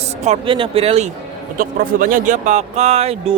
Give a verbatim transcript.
Scorpion ya Pirelli. Untuk profil bannya dia pakai